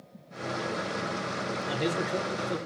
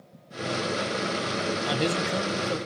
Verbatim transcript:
On his return.